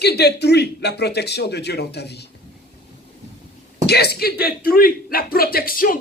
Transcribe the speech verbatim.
qui détruit la protection de Dieu dans ta vie? Qu'est-ce qui détruit la protection